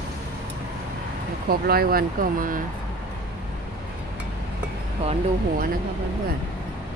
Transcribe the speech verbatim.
ครบร้อยวันก็มาถอนดูหัวนะครับเพื่อนๆ